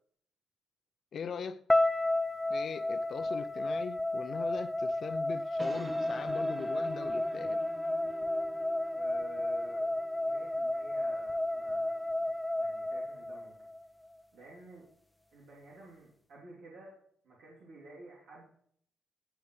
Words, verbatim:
ايه رأيك في التواصل الاجتماعي وانها بدأت تسبب شعور ساعات برضه بالوحدة والاكتئاب؟ آه، مية في المية. أنا يعني شايف إن ده ممكن، لأن البني آدم قبل كده ما كانش بيلاقي حد